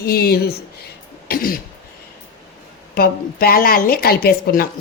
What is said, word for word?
ఈ పేలాల్ని కలిపేసుకున్నాం.